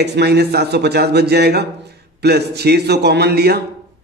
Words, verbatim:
x minus सात सौ पचास बच जाएगा, प्लस छह सौ कॉमन लिया